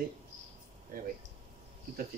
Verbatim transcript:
Eh oui, tout à fait.